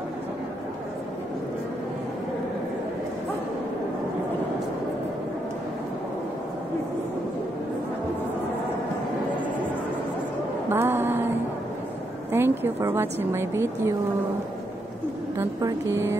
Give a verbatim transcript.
Bye. Thank you for watching my video. Don't forget